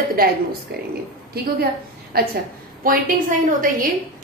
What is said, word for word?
Diagnose करेंगे। ठीक हो गया। अच्छा, पॉइंटिंग साइन होता है ये